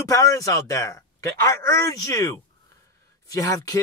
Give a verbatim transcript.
parents out there, okay, I urge you, if you have kids,